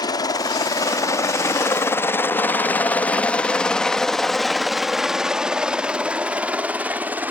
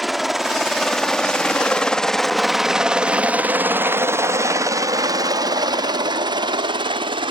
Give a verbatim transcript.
(no speech)